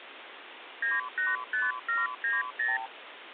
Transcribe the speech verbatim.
(no speech)